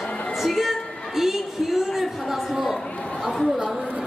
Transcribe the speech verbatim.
지금 이 기운을 받아서 앞으로 남은